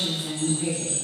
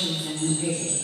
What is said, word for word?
and